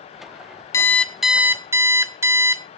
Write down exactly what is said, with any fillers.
(no speech)